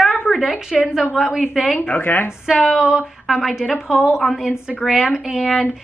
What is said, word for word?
Our predictions of what we think. Okay. So um, I did a poll on Instagram, and